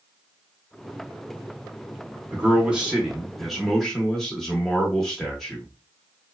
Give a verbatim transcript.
The girl was sitting, as motionless as a marble statue.